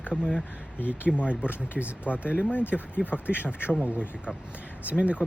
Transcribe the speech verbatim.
які мають боржників зі сплати аліментів, і фактично в чому логіка. Сімейний